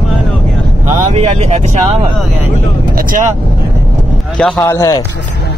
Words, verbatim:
हाँ भी एहतशाम हो गया। अच्छा क्या हाल है?